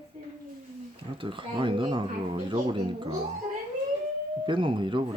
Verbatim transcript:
아들 가만히 넣어놔. 그거 잃어버리니까. 빼놓으면 잃어버려.